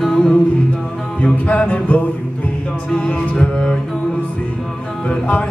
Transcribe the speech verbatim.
You cannibal, you meat eater, you see, but I